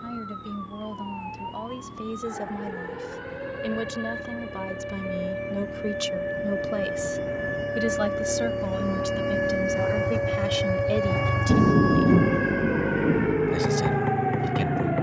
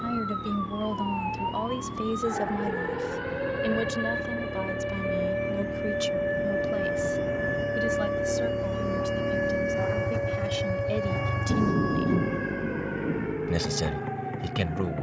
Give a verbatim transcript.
tired of being whirled on through all these phases of my life, in which nothing abides by me, no creature, no place. It is like the circle in which the victims of earthly passion eddy continually. Necessary, it can do.